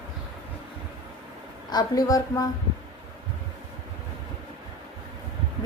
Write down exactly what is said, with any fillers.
આપલી વર્કમાં